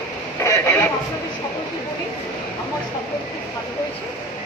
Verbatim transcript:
আপনাদের সকলকে বলি আমার সম্পর্কে ভালো হয়েছে।